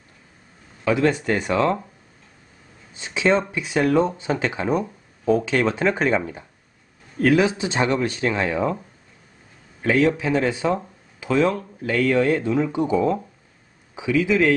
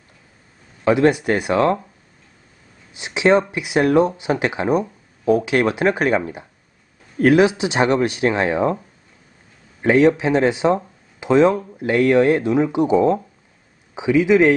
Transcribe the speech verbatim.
어드밴스드에서 스퀘어 픽셀로 선택한 후 OK 버튼을 클릭합니다. 일러스트 작업을 실행하여 레이어 패널에서 도형 레이어에 눈을 끄고 그리드 레이어